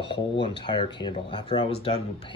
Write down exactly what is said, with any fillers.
the whole entire candle. After I was done